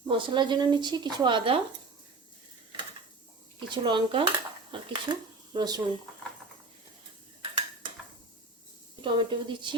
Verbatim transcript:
মশলার জন্য নিচ্ছি কিছু আদা, কিছু লঙ্কা আর কিছু রসুন। টমেটো দিচ্ছি।